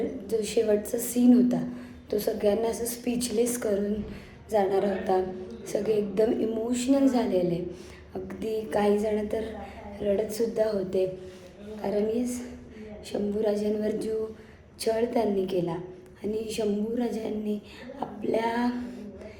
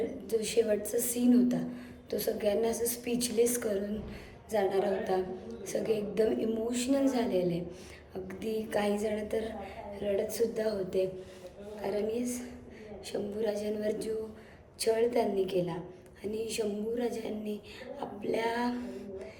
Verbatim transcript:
जो शेवटचा सीन होता तो सगळ्यांना असं स्पीचलेस करून जाणारा होता. सगळे एकदम इमोशनल झालेले, अगदी काही जण तर रडतसुद्धा होते. कारण येस, शंभूराजांवर जो छळ त्यांनी केला आणि शंभूराजांनी आपल्या